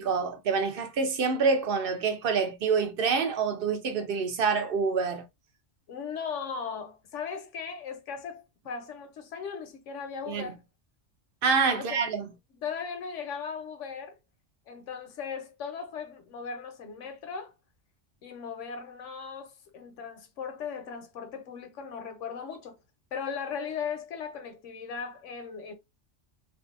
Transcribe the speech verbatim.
¿Te manejaste siempre con lo que es colectivo y tren o tuviste que utilizar Uber? No, ¿sabes qué? Es que hace, pues hace muchos años ni siquiera había Uber. Bien. Ah, O sea, claro. todavía no llegaba Uber, entonces todo fue movernos en metro y movernos en transporte de transporte público, no recuerdo mucho, pero la realidad es que la conectividad en, en